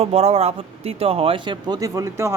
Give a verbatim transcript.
বরাবর আপতিত হয় সে প্রতিফলিত হয়